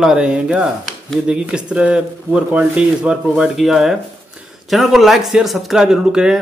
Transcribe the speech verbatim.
ला रहे हैं क्या। ये देखिए किस तरह पुअर क्वालिटी इस बार प्रोवाइड किया है। चैनल को लाइक शेयर सब्सक्राइब जरूर करें।